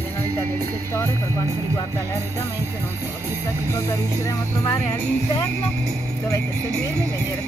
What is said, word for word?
Le novità del settore per quanto riguarda l'arredamento non so, chissà che cosa riusciremo a trovare all'interno, dovete seguirmi, venire